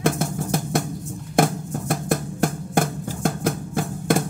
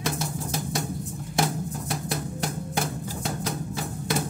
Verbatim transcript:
(no speech)